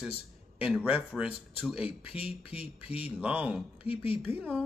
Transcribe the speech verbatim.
in reference to a P P P loan. P P P loan?